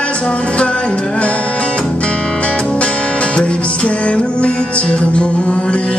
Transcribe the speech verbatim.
On fire, baby, stay with me till the morning.